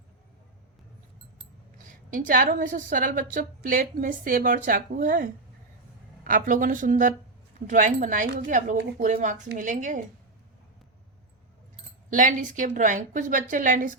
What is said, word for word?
इन चारों में से सरल बच्चों प्लेट में सेब और चाकू है। आप लोगों ने सुंदर ड्राइंग बनाई होगी, आप लोगों को पूरे मार्क्स मिलेंगे। लैंडस्केप ड्राइंग, कुछ बच्चे लैंडस्केप